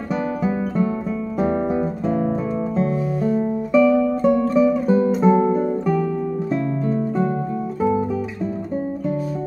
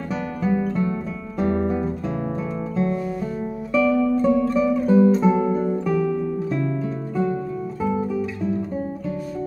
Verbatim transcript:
(no speech)